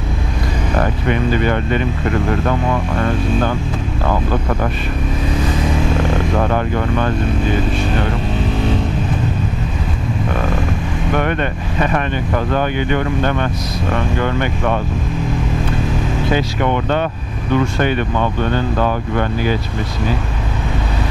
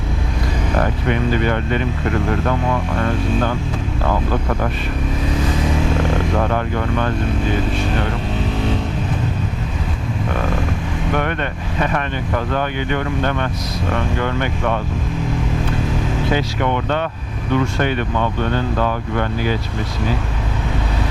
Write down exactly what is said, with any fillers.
Belki benim de bir yerlerim kırılırdı ama en azından abla kadar e, zarar görmezdim diye düşünüyorum. E, böyle yani kaza geliyorum demez. Öngörmek lazım. Keşke orada dursaydım ablanın daha güvenli geçmesini.